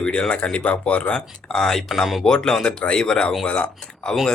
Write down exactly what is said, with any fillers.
வீடியோவில் நான் கண்டிப்பாக போடுறேன். இப்போ நம்ம போட்டில் வந்து டிரைவர் அவங்க தான் அவங்க